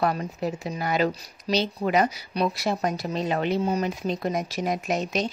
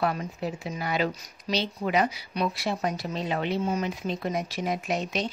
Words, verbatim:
Comments పెడుతున్నారు. మీకు కూడా మోక్ష పంచమి లవ్లీ మూమెంట్స్ మీకు నచ్చినట్లయితే